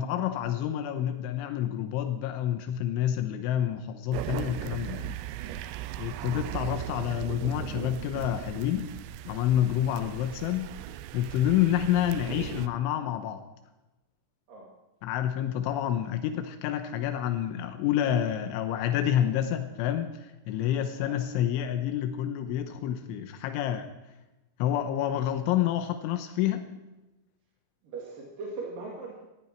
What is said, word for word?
نتعرف على الزملاء ونبدأ نعمل جروبات بقى ونشوف الناس اللي جاية من محافظات تانية والكلام ده. ابتديت اتعرفت على مجموعة شباب كده حلوين، عملنا جروب على الواتساب وابتدينا ان احنا نعيش المعمعة مع بعض. عارف انت طبعا اكيد اتحكى لك حاجات عن اولى او اعدادي هندسة، فاهم؟ اللي هي السنة السيئة دي اللي كله بيدخل في في حاجة هو هو غلطان ان هو حط نفسه فيها.